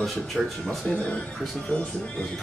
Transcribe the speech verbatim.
Fellowship Church, am I saying that right? Christian Fellowship? Or is it